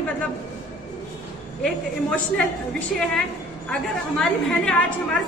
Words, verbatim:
मतलब एक इमोशनल विषय है। अगर हमारी बहनें आज हमारे